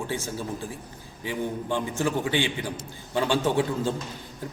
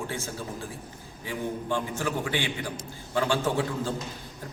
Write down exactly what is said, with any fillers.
ఒకటే సంఘం ఉంటుంది. మేము మా మిత్రులకు ఒకటే చెప్పినాం, మనమంతా ఒకటి ఉందాం.